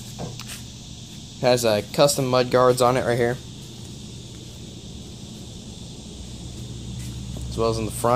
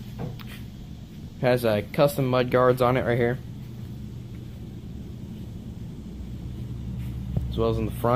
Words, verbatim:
It has uh, custom mud guards on it right here, as well as in the front.